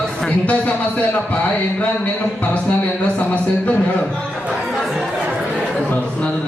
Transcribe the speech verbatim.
ಇಂಥ ಸಮಸ್ಯೆ ಅಲ್ಲಪ್ಪ, ಏನ್ರ ನೀನು ಪರ್ಸನಲ್ ಏನ್ರ ಸಮಸ್ಯೆ ಇದ್ರೆ ಹೇಳು. ಪರ್ಸನಲ್